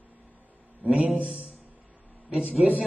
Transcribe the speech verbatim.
means which gives you